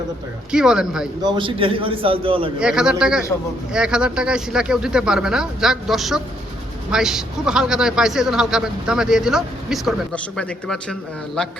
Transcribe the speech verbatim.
কি বলেন ভাই? অবশ্যই ডেলিভারি চার্জ দেওয়া লাগবে। এক হাজার টাকা এক হাজার টাকায় শিলা কেউ দিতে পারবে না। যাক দর্শক ভাই খুব হালকা দামে পাইছে, এজন্য হালকা দামে দিয়ে দিল, মিস করবেন। দর্শক ভাই দেখতে পাচ্ছেন লাখ